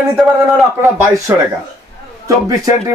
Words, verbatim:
নিতে পারবেন হলো আপনারা বাইশশো টাকা, চব্বিশ সেন্টি